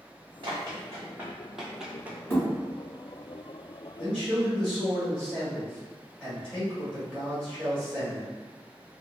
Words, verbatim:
Then showed him the sword and the standard, and take what the gods shall send,